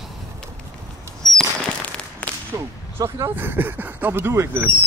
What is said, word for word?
Zo, zag je dat? Dat bedoel ik dus.